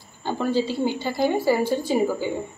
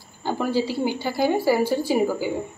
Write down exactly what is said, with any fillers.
आपण जेतिकी मिठा खाइबे से अनुसार चीनी पकेबे।